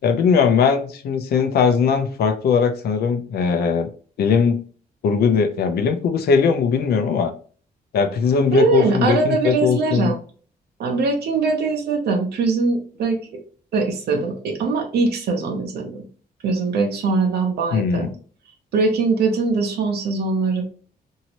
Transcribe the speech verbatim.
Ya bilmiyorum ben şimdi senin tarzından farklı olarak sanırım eee, bilim kurgu de, ya bilim kurgu sayılıyor mu bilmiyorum ama ya Prison Break Yani olsun, Breaking arada bir Bad izlerim. olsun. Ben Breaking Bad'i izledim. Prison Break'i de izledim. E, Ama ilk sezon izledim. Prison Break sonradan baydı. Hmm. Breaking Bad'in de son sezonları